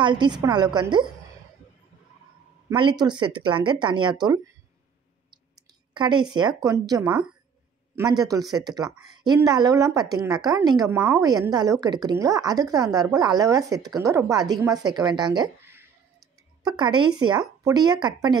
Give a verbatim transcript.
கால் teaspoon அளவுக்கு வந்து மல்லித்தூள் சேர்த்துக்கலாங்க, தனியாத்தூள். கடைசியாக கொஞ்சமாக மஞ்சத்தூள் சேர்த்துக்கலாம். இந்த அளவுலாம் பார்த்திங்கனாக்கா நீங்கள் மாவு எந்த அளவுக்கு எடுக்கிறீங்களோ அதுக்கு தகுந்தாற்போல் அளவாக சேர்த்துக்கோங்க, ரொம்ப அதிகமாக சேர்க்க வேண்டாங்க. இப்போ கடைசியாக பொடியாக கட் பண்ணி